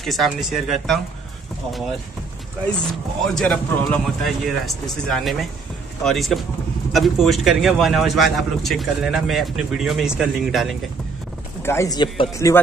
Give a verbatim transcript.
के सामने शेयर करता हूँ। और गाइस बहुत ज़्यादा प्रॉब्लम होता है ये रास्ते से जाने में, और इसका अभी पोस्ट करेंगे वन आवर्स बाद, आप लोग चेक कर लेना, मैं अपने वीडियो में इसका लिंक डालेंगे। गाइस ये पतली वाली